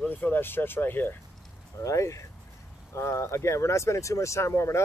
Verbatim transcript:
Really feel that stretch right here. All right. Uh, again, we're not spending too much time warming up.